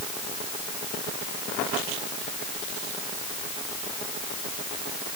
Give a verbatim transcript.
(no speech)